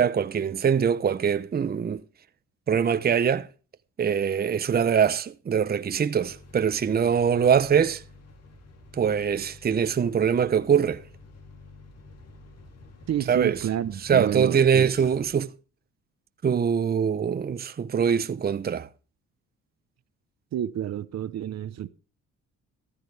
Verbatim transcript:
cualquier incendio, cualquier mm, problema que haya, eh, es una de las de los requisitos. Pero si no lo haces, pues tienes un problema que ocurre, Sí, sí, ¿sabes? claro. O sea, todo Bueno, tiene eh, su, su, su, su pro y su contra. sí, claro, todo tiene su